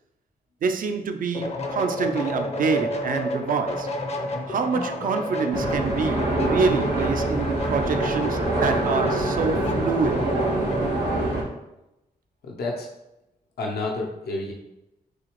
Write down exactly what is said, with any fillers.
They seem to be constantly updated and revised. How much confidence can we really place in the projections that are so fluid? That's another area